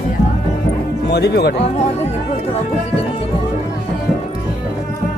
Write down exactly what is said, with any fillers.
मोदी भी